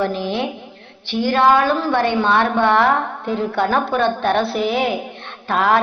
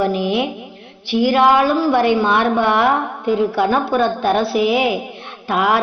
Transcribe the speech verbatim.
சீராளும் வரை மார்பா திரு கணபுரத்தரசே தா